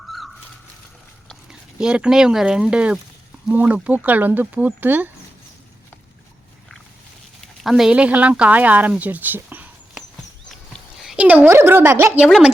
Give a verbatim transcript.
ஏற்கனவே இவங்க ரெண்டு மூணு பூக்கள் வந்து பூத்து அந்த இலைகள்லாம் காய ஆரம்பிச்சிருச்சு. இந்த ஒரு க்ரோ பேக்கில் எவ்வளோ